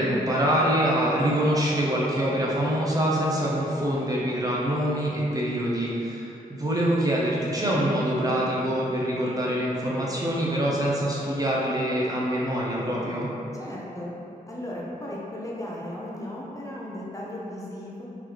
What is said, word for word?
Imparare a riconoscere qualche opera famosa senza confondermi tra nomi e periodi. Volevo chiederti, c'è un modo pratico per ricordare le informazioni, però senza studiarle a memoria proprio? Certo, allora puoi collegare a ogni opera un dettaglio visivo